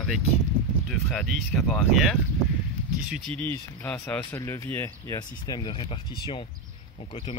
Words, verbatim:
avec deux freins à disque avant-arrière qui s'utilisent grâce à un seul levier et un système de répartition donc automatique.